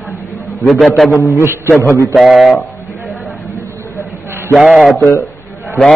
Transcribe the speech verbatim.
विगतमुन्निश्च भविता स्यात्